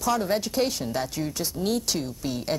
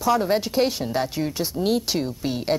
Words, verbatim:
part of education, that you just need to be educated.